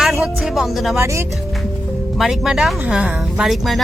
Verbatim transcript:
আর হচ্ছে বন্দনা মারিক মারিক ম্যাডাম হ্যাঁ মারিক ম্যাডাম